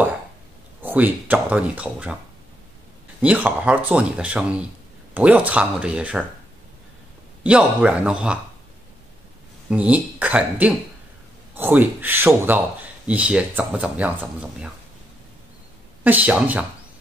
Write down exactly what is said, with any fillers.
会找到你头上。你好好做你的生意，不要掺和这些事儿，要不然的话，你肯定会受到一些怎么怎么样，怎么怎么样。那想想，